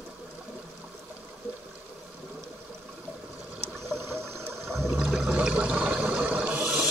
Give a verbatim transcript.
(no speech)